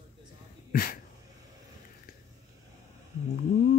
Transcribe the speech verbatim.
Ooh.